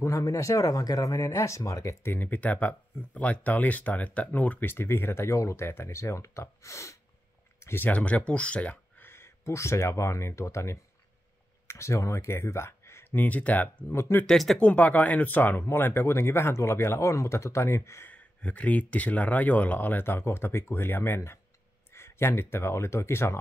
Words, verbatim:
Kunhan minä seuraavan kerran menen S-Markettiin, niin pitääpä laittaa listaan, että Nordqvistin vihreätä jouluteetä, niin se on tota, siis ihan semmoisia pusseja, pusseja vaan, niin, tuota, niin se on oikein hyvä. Niin sitä, mutta nyt ei sitten kumpaakaan en nyt saanut. Molempia kuitenkin vähän tuolla vielä on, mutta tota, niin, kriittisillä rajoilla aletaan kohta pikkuhiljaa mennä. Jännittävä oli toi kisan